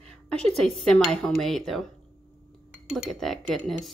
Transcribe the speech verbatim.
I should say semi-homemade though. Look at that goodness.